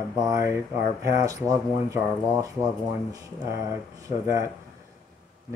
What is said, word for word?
by our past loved ones, our lost loved ones, uh, so that